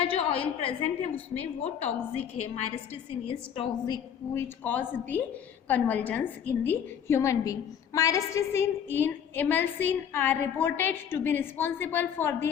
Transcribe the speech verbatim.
जो oil present है उसमें वो टॉक्सिक है, मायरेस्टिसिन is toxic which cause the convulsions in the human being. Myristicin in emulsin are reported to be responsible for the